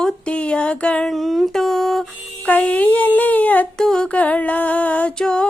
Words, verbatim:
ಬುತ್ತಿಯ ಗಂಟು ಕೈಯಲ್ಲಿ ಹತ್ತುಗಳ ಜೋ